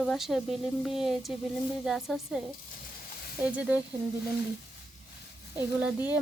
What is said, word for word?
বাসায় বিলিম্বি, এই যে বিলিম্বি গাছ আছে, এই যে দেখেন বিলিম্বি, এগুলা দিয়ে